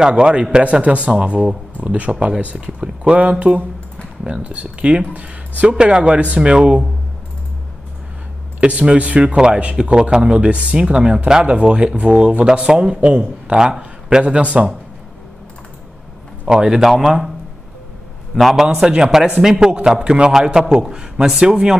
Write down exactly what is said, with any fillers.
Agora, e prestem atenção, ó, vou, vou, deixa eu apagar isso aqui por enquanto, menos esse aqui. Se eu pegar agora esse meu, esse meu SphereCollage e colocar no meu D cinco, na minha entrada, vou, vou, vou dar só um on, tá? Presta atenção. Ó, ele dá uma, dá uma balançadinha, parece bem pouco, tá? Porque o meu raio tá pouco. Mas se eu vir